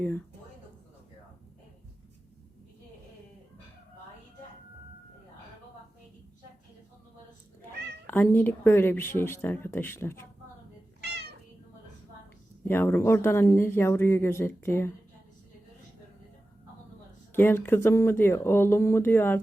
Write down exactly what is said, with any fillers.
Yeah. Annelik böyle bir şey işte arkadaşlar. Yavrum oradan anne yavruyu gözetliyor. Gel kızım mı diyor, oğlum mu diyor artık.